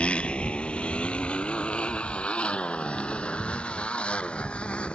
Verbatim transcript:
(no speech)